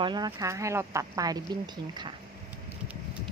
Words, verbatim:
แล้วนะคะให้เราตัดปลายริบบิ้นทิ้งค่ะ